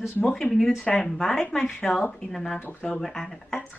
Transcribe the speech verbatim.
Dus mocht je benieuwd zijn waar ik mijn geld in de maand oktober aan heb uitgegeven,